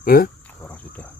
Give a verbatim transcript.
Eh? Orang sudah.